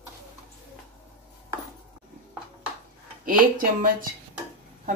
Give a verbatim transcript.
एक चम्मच